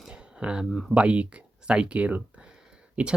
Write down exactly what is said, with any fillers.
bike, cycle এছাড়াও